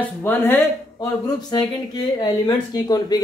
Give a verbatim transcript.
one है और group second के एलिमेंट्स की कॉन्फ़िगरेशन